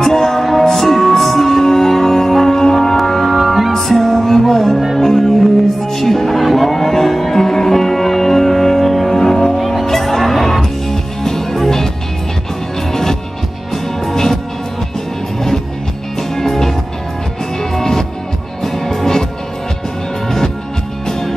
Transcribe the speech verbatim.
Don't you see? Tell me what it is that you wanna be.